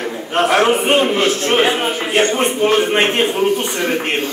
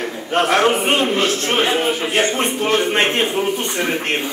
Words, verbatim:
А розумно, що якусь знайти золоту середину.